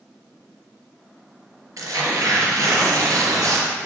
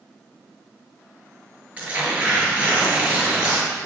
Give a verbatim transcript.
(no speech)